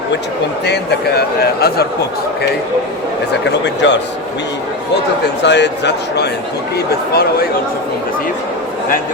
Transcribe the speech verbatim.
which contain the uh, other books, okay, as a canopic jars. We put it inside that shrine to keep it far away also from the thieves. And